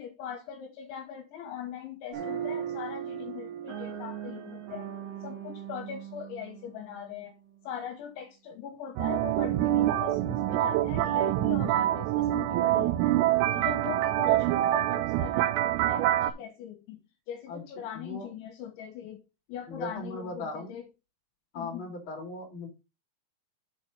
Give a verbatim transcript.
देखो आजकल बच्चे क्या करते हैं, ऑनलाइन टेस्ट होता है, सारा चीटिंग करके डेटा आपके लिख देते हैं। सब कुछ प्रोजेक्ट्स को एआई से बना रहे हैं। सारा जो टेक्स्ट बुक होता है वो पढ़ते नहीं है, बस उसमें जाते हैं एआई पे और चार पेज का समरी पढ़ लेते हैं। तो जब लोग इतना शॉर्टकट चूज कर रहे हैं तो उनकी लाइफ अच्छी कैसे होगी। जैसे जो अच्छा पुराने वो इंजीनियर्स होते थे या देखो पुराने मैं लोग बता रहा होते हूँ। थे। हाँ हम्म, मैं बता रहा हूँ वो